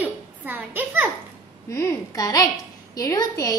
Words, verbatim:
seventy-fifth. Hmm, correct. எழுபத்தி ஐந்து